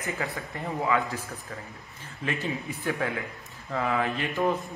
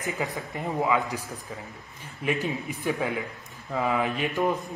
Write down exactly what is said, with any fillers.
कैसे कर सकते हैं वो आज डिस्कस करेंगे। लेकिन इससे पहले आ, ये तो